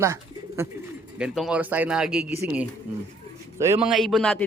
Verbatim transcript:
na. Ganitong oras tayo nagigising eh. Hmm. So yung mga ibon natin